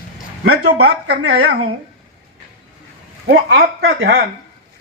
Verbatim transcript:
मैं जो बात करने आया हूं वो आपका ध्यान